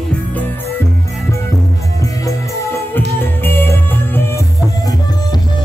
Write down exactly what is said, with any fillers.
(no speech)